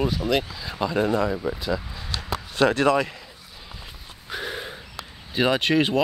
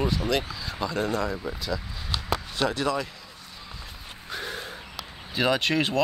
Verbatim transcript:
or something. I don't know, but uh, so did I did I choose one?